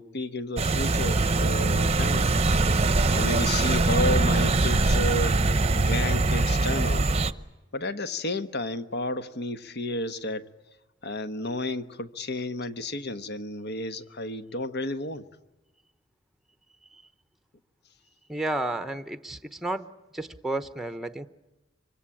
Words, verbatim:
peek into the future and see how my future grandkids turn out. But at the same time, part of me fears that uh, knowing could change my decisions in ways I don't really want. Yeah, and it's it's not just personal. I think